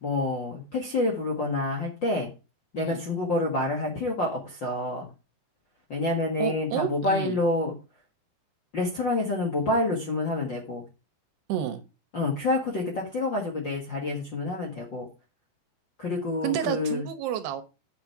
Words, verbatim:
뭐 택시를 부르거나 할 때 내가 응. 중국어로 말을 할 필요가 없어. 어, 왜냐면은 다 어? 응. 모바일로 레스토랑에서는 모바일로 주문하면 되고, 어. 응, 큐알코드 이렇게 딱 찍어가지고 내 자리에서 주문하면 되고, 그리고 근데 다 그 중국어로 나와.